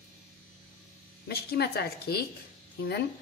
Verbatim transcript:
ماشي كيما تاع الكيك. اذا